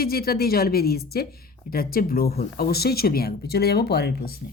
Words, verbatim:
যেটা দিয়ে জল বেরিয়ে এসছে এটা হচ্ছে ব্লো হোল। অবশ্যই ছবি আঁকবে। চলে যাব পরের প্রশ্নে।